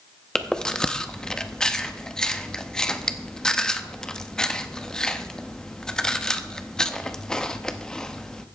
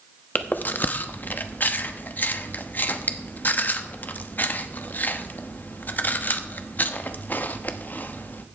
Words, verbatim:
(no speech)